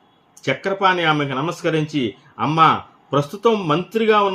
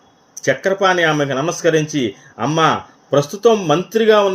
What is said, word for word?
చక్రపాణి ఆమెకు నమస్కరించి, అమ్మా, ప్రస్తుతం మంత్రిగా ఉన్న